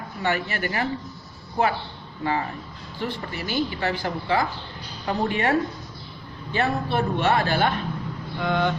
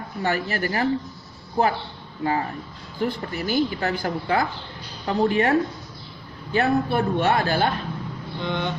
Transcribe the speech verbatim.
nariknya dengan kuat. Nah, itu seperti ini kita bisa buka. Kemudian yang kedua adalah uh,